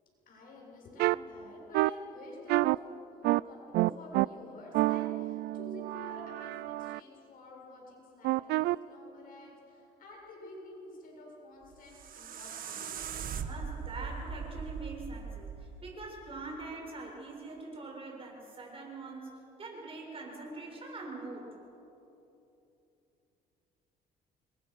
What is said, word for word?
I understand that, but I wish there was more control for viewers, like choosing rare ads in exchange for watching slightly longer ads at the beginning instead of constant interruptions. Yes, that would actually make sense because plant ads are easier to tolerate than sudden ones that break concentration and mood.